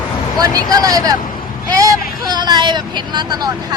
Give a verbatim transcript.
วันนี้ก็เลยแบบเอ๊ะคืออะไรแบบเห็นมาตลอดทาง